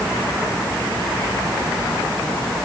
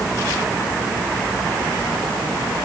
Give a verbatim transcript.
(no speech)